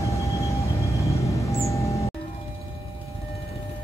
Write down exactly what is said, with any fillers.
(no speech)